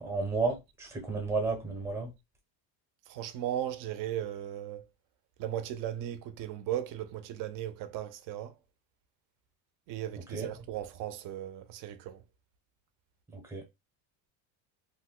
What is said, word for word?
En mois, tu fais combien de mois là, combien de mois là? Franchement, je dirais euh, la moitié de l'année côté Lombok et l'autre moitié de l'année au Qatar, et cetera. Et avec Ok, des allers-retours en France euh, assez récurrents. ok.